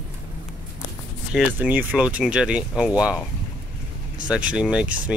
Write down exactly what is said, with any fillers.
Here's the new floating jetty. Oh wow, this actually makes me